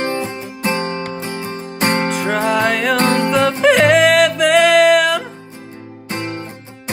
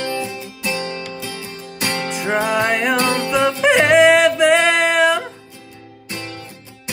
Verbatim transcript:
Triumph of heaven.